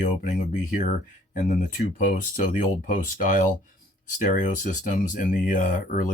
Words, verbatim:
The opening would be here, and then the two posts, so the old post style stereo systems in the uh, early